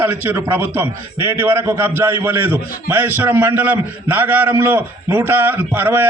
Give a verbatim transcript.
ఇచ్చారు ప్రభుత్వం, నేటి వరకు కబ్జా ఇవ్వలేదు. మహేశ్వరం మండలం నాగారంలో నూట అరవై